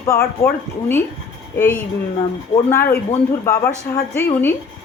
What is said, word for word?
পাওয়ার পর উনি এই ওনার ওই বন্ধুর বাবার সাহায্যেই উনি